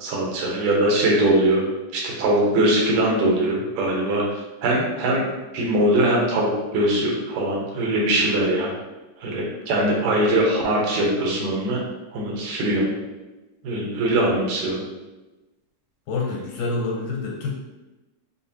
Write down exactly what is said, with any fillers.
salça ya da şey de oluyor. İşte tavuk göğsü falan da oluyor galiba. Hem hem pime oluyor hem tavuk göğsü falan öyle bir şeyler ya. Öyle kendi ayrı harç yapıyorsun onunla. Onu sürüyorsun. Öyle, öyle anımsıyorum. Bu arada güzel olabilir de Türk